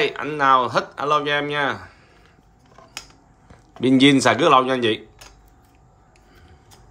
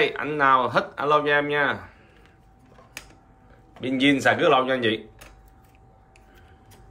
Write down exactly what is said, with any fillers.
Anh nào thích alo cho em nha. Pin zin xài cứ lâu nha anh chị.